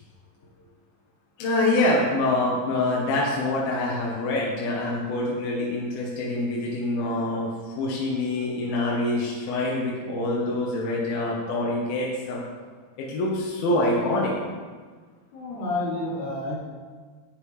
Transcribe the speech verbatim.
Uh, yeah, uh, uh, that's what I have read. Uh, I'm particularly interested in visiting uh, Fushimi Inari Shrine with all those red uh, torii gates. Uh, it looks so iconic. Oh, I live. Uh,